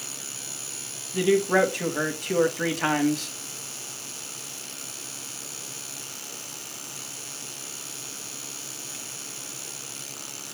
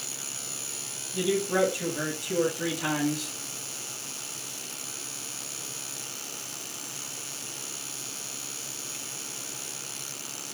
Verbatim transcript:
The Duke wrote to her two or three times.